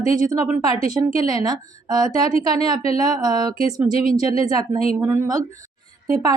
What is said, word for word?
ते जिथून आपण पार्टिशन केलं आहे ना त्या ठिकाणी आपल्याला केस म्हणजे विंचरले जात नाही, म्हणून मग ते